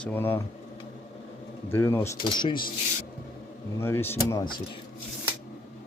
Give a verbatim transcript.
Вона дев'яносто шість на вісімнадцять.